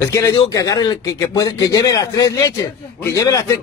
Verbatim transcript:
Es que le digo que agarre, que, que puede, que lleve las tres leches, que lleve las tres.